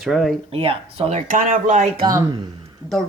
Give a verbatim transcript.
That's right. Yeah, so they're kind of like um, mm. the